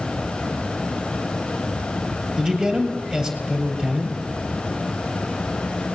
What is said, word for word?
Did you get him? Asked the lieutenant.